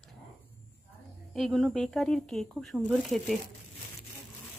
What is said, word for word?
এইগুলো বেকারির কেক, খুব সুন্দর খেতে।